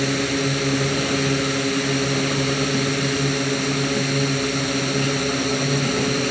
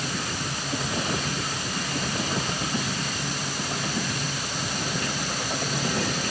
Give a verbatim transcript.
(no speech)